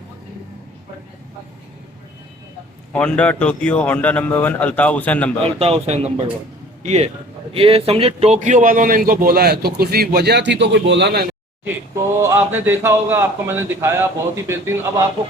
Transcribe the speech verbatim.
Honda Tokyo, Honda number one, Altaf Hussain number Altaf Hussain number one. ये ये समझे टोक्यो वालों ने इनको बोला है, तो किसी वजह थी तो कोई बोला ना। तो आपने देखा होगा, आपको मैंने दिखाया, बहुत ही बेहतरीन। अब आपको